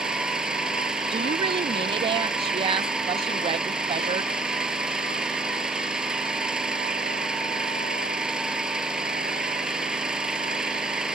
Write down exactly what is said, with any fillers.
Do you really mean it, Aunt? She asked, flushing red with pleasure.